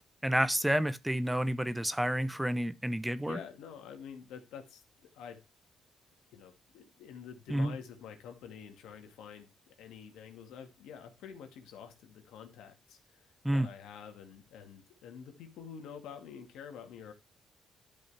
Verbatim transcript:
And ask them if they know anybody that's hiring for any any gig work? Yeah, no, I mean that that's I, you know, in the Mhm. demise of my company and trying to find any angles, I've yeah, I've pretty much exhausted the contacts that Mm. I have, and and and the people who know about me and care about me are